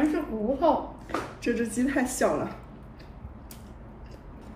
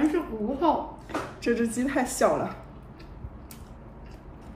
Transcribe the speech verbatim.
是骨后。这只鸡太小了。